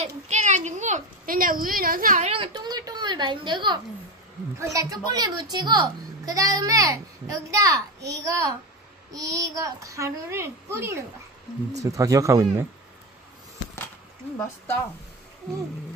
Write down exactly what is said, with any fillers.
으깨가지고 그냥 우유 넣어서 이렇게 동글동글 만들고 여기다 초콜릿 묻히고 그 다음에 여기다 이거 이거 가루를 뿌리는 거야. 음, 다 기억하고 있네. 음, 맛있다. 음.